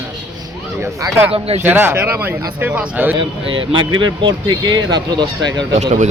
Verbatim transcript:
মাগরিবের পর থেকে রাত্র দশটা এগারোটা